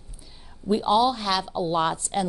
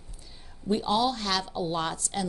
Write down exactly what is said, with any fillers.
We all have lots and